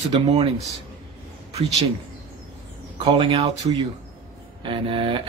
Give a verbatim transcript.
to the mornings, preaching, calling out to you, and uh,